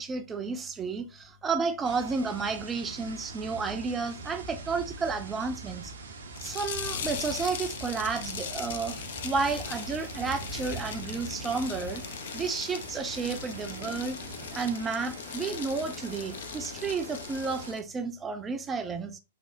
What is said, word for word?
contributed to history uh, by causing uh, migrations, new ideas, and technological advancements. Some uh, societies collapsed uh, while others adapted and grew stronger. These shifts uh, shaped the world and map we know today. History is uh, full of lessons on resilience